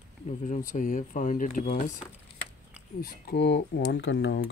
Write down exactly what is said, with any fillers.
Location सही है। Find it device, इसको ऑन करना होगा।